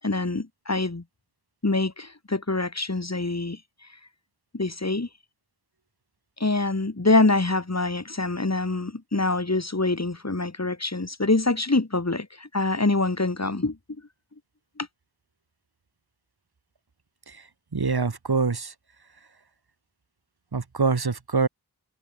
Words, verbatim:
and then I make the corrections they they say, and then I have my exam, and I'm now just waiting for my corrections. But it's actually public; uh, anyone can come. Yeah, of course, of course, of course.